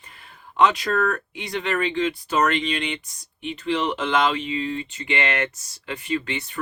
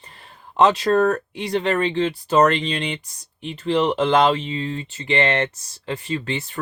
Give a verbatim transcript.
Archer is a very good starting unit. It will allow you to get a few beasts